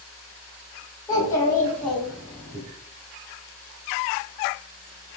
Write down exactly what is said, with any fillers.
That's everything.